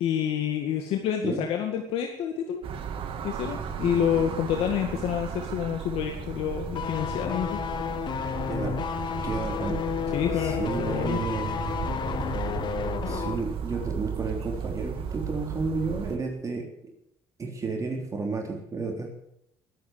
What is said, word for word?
Y, y simplemente lo sacaron del proyecto de título y lo contrataron y empezaron a hacer su, como su proyecto, lo, lo financiaron. Sí, pero yo con el compañero que estoy trabajando yo, él es de ingeniería informática,